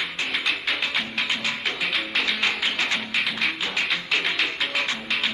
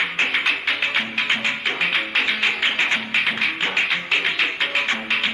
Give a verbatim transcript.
(no speech)